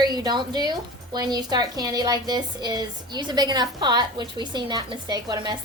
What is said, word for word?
you don't do when you start candy like this is use a big enough pot, which we've seen that mistake. What a mess